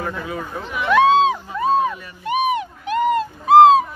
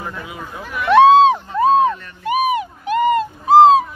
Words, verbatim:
ठरलं उलट